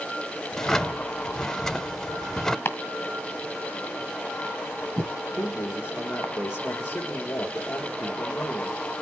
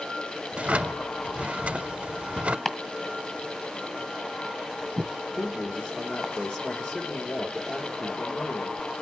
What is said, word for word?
Food reviews from that place have a certain amount of people known.